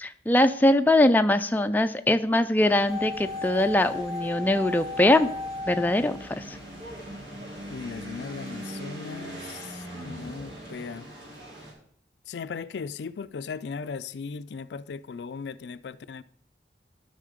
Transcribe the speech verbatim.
La selva del Amazonas es más grande que toda la Unión Europea. ¿Verdadero o falso? Uy, la zona del Amazonas, Unión Europea. Se me parece que sí, porque, o sea, tiene a Brasil, tiene parte de Colombia, tiene parte de